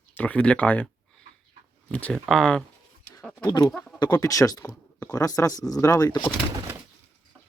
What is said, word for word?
трохи відлякає. Це. А пудру, таку підшерстку. Таку раз-раз задрали і таку